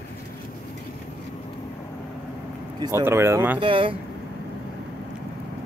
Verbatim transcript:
Aquí está otra, ¿verdad, otra. Más?